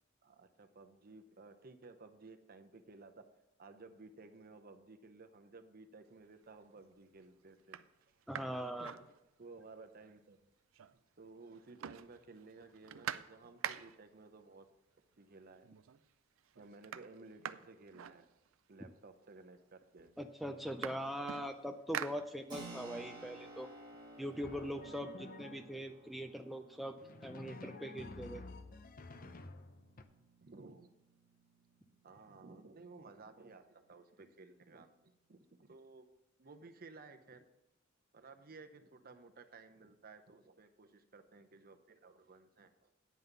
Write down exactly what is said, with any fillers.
अच्छा पबजी, ठीक है, पबजी एक टाइम पे खेला था। आप जब बीटेक में हो पबजी खेल लो, हम जब बीटेक में थे तब हम पबजी खेलते थे। हाँ वो हमारा टाइम था, तो उसी टाइम का खेलने का गेम है। तो हम तो बीटेक में तो बहुत पबजी खेला है, तो मैंने तो एमुलेटर से खेला है, लैपटॉप से कनेक्ट करके। अच्छा अच्छा अच्छा, तब तो बहुत फेमस था भाई। पहले तो यूट्यूबर लोग सब जितने भी थे, क्रिएटर लोग सब एमुलेटर पे खेलते थे। हाँ नहीं वो मजा भी आता था उस पे खेलने का, तो वो भी खेला है खैर। पर अब ये है कि छोटा मोटा टाइम मिलता है तो उसमें कोशिश करते हैं कि जो अपने लव्ड वंस हैं